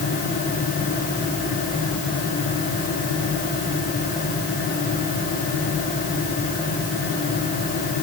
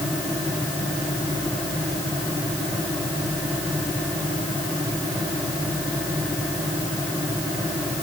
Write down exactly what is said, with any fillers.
(no speech)